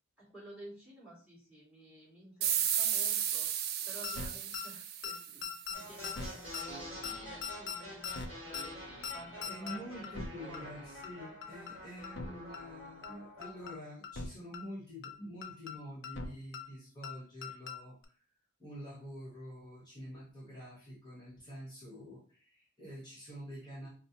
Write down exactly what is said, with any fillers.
Eh, quello del cinema sì, sì, mi mi interessa molto, però ovviamente se si si tiene conto che alla fine sul mercato poi vanno a È fare molto vero, sì. È è un a allora ci sono molti d molti modi di di svolgerlo un lavoro cinematografico, nel senso, ehm, ci sono dei cana